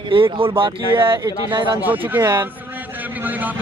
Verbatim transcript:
एक बॉल बाकी है, नवासी रन हो चुके हैं।